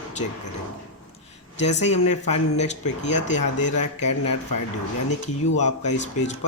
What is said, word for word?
Check करेंगे। जैसे ही हमने फाइंड नेक्स्ट पे किया तो यहाँ दे रहा है कैन नॉट फाइंड यू, यानी कि यू आपका इस पेज पर